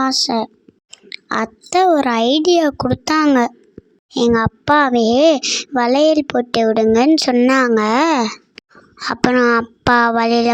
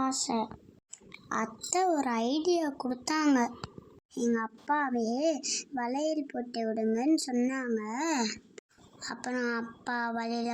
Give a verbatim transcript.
ஆசை. அத்தை ஒரு ஐடியா கொடுத்தாங்க. எங்கள் அப்பாவே வளையல் போட்டு விடுங்கன்னு சொன்னாங்க. அப்புறம் அப்பா வளையலை